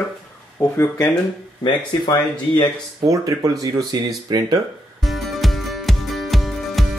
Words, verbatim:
of your Canon Maxify G X four thousand series printer.